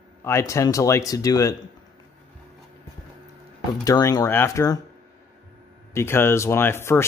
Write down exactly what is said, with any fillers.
I tend to like to do it during or after, because when I first